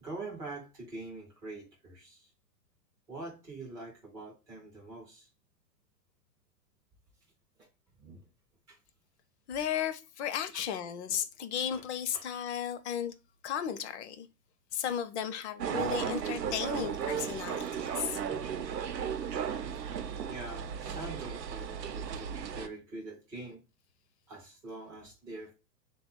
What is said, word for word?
Going back to gaming creators, what do you like about them the most? Their reactions, gameplay style, and commentary. Some of them have really entertaining personalities. Yeah, some don't even need to be very good at game as long as they're